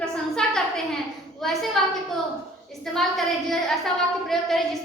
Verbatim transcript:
प्रशंसा करते हैं वैसे वाक्य को इस्तेमाल करें, ऐसा वाक्य प्रयोग करें जिस